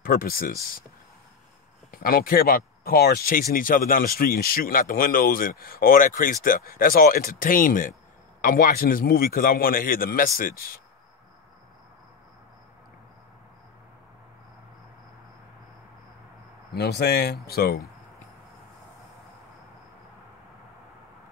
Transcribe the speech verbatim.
purposes. I don't care about cars chasing each other down the street and shooting out the windows and all that crazy stuff. That's all entertainment. I'm watching this movie because I want to hear the message. You know what I'm saying? So